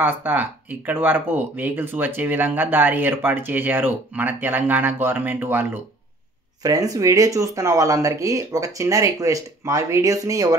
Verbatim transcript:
కాస్త ఇక్కడి వరకు వెహికల్స్ వచ్చే విధంగా దారి ఏర్పాటు చేశారు మన తెలంగాణ గవర్నమెంట్ వాళ్ళు. ఫ్రెండ్స్, వీడియో చూస్తున్న వాళ్ళందరికీ ఒక చిన్న రిక్వెస్ట్, మా వీడియోస్ని ఎవరైనా